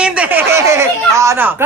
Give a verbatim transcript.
Hindi! Ah, ano?